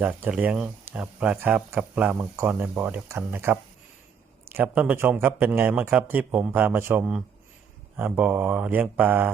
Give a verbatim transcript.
อยากจะเลี้ยงปลาคาร์ฟกับปลามังกรในบ่อเดียวกันนะครับครับท่านผู้ชมครับเป็นไงบ้างครับที่ผมพามาชมบ่อเลี้ยงปลา